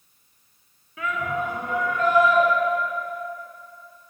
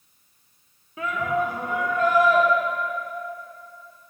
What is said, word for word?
(no speech)